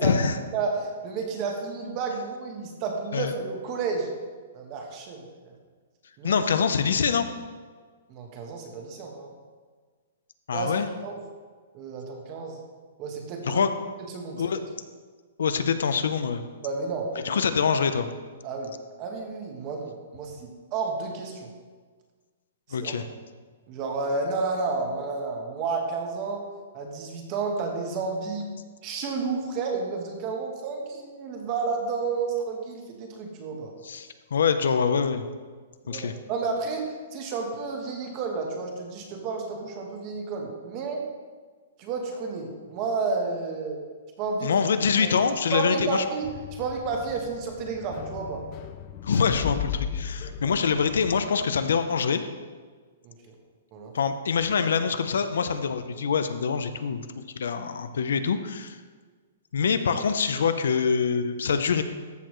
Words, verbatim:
Le mec, il a fini le bac, il se tape une meuf au collège. Un archer. Non, quinze ans, c'est lycée, non? Non, quinze ans, c'est pas lycée encore. Ah ouais? Euh, attends, quinze. Ouais, c'est peut-être peut seconde. Ouais, ouais c'est peut-être en seconde, ouais. Bah, mais non. Et du coup, ça te dérangerait, toi? Ah oui. Ah oui, oui, oui. Moi, non. Moi, c'est hors de question. Ok. Genre, euh, non, non, non, non, non, non. Moi, à quinze ans, à dix-huit ans, t'as des envies chelou, frère, une meuf de quinze ans, tranquille, va à la danse, tranquille, fais tes trucs, tu vois pas. Ouais, genre, ouais, ouais, ok. Non, mais après, tu sais, je suis un peu vieille école, là, tu vois, je te dis, je te parle, je t'avoue, je suis un peu vieille école. Mais, tu vois, tu connais. Moi, euh, j'ai pas envie... Moi, en vrai, dix-huit ans, je te dis la vérité, moi, je... J'ai pas envie que ma fille, elle finisse sur Telegram, tu vois pas. Ouais, je vois un peu le truc. Mais moi, je te dis la vérité, moi, je pense que ça me dérangerait. Enfin, imaginons, il me l'annonce comme ça, moi ça me dérange. Je me dis, ouais, ça me dérange et tout, je trouve qu'il a un peu vieux et tout. Mais par contre, si je vois que ça dure